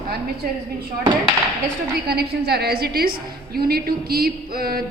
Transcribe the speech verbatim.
Armature has been shorted. Rest of the connections are as it is. You need to keep uh,